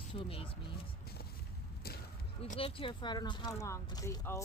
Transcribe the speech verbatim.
to amaze me. We've lived here for I don't know how long, but they all